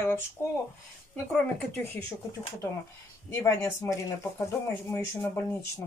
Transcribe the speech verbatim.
в школу. Ну, кроме Катюхи, еще Катюха дома. И Ваня с Мариной пока дома, мы еще на больничном.